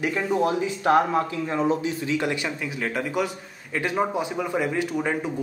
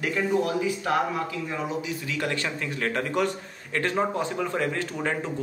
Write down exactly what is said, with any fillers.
they can do all these star markings and all of these recollection things later, because it is not possible for every student to go